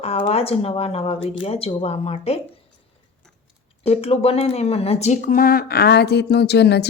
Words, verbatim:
આવા જ નવા નવા વિડીયા જોવા માટે જેટલું બને ને એમાં નજીકમાં આ રીતનું જે નજીક